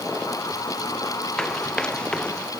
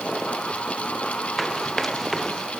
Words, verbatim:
(no speech)